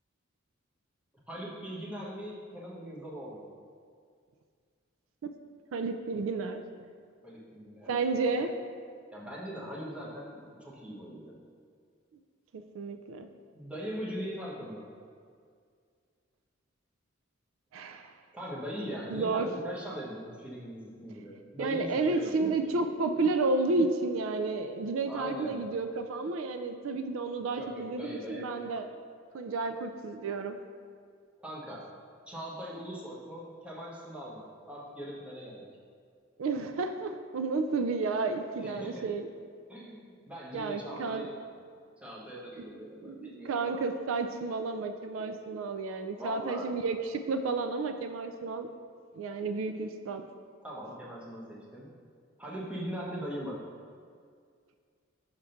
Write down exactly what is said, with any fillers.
Haluk Bilginer mi, Kenan İmirzalıoğlu mu? Haluk Bilginer. Haluk Bilginer. Sence? Ya bence de Haluk zaten çok iyi bir oyuncu. Kesinlikle. Dayı mı Cüneyt Arkın mı? Kanka dayı ya. Cüneyt Zor. Arkın kaç tane film dizisinin gibi. Yani Dayıyı evet seçiyorum. şimdi çok popüler olduğu için yani Cüneyt Arkın'a Aynen. gidiyor kafa ama yani tabii ki de onu daha Yok çok yok izlediğim dayı için dayı. ben de Tuncay Kurtiz diyorum. Kanka. Çağatay Ulusoy mu? Kemal Sunal mı? Artık yarı finale geldik. O nasıl bir ya ikilem şey. Ben yine Ya kan Çağatay Çağatay'a takılıyorum ben. Bilmiyorum ama. kanka saçmalama Kemal Sunal yani. Çağatay Valla. şimdi yakışıklı falan ama Kemal Sunal yani büyük üstad. Tamam Kemal Sunal'ı seçtim. Haluk Bilginer mi dayı mı?